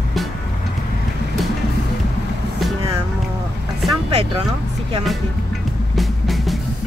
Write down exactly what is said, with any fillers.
Siamo a San Pedro, no? Si chiama qui.